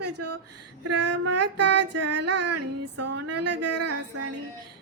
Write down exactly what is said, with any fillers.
જો રમતા જલાણી સોનલ ગરાસણી